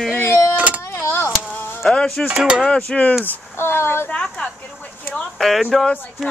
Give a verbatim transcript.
Ashes to ashes. Uh, back up. Get away. Get off. And us.